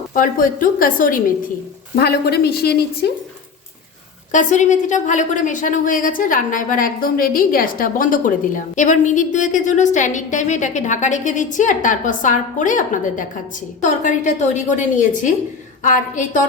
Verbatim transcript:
অল্প একটু কাসুরি মেথি ভালো করে মিশিয়ে নিচ্ছি। কাসুরি মেথিটা ভালো করে মেশানো হয়ে গেছে, রান্না এবার একদম রেডি। গ্যাসটা বন্ধ করে দিলাম। এবার মিনিট দুয়েকের জন্য স্ট্যান্ডিং টাইমে এটাকে ঢাকা রেখে দিচ্ছি আর তারপর সার্ভ করে আপনাদের দেখাচ্ছি। তরকারিটা তৈরি করে নিয়েছি আর এই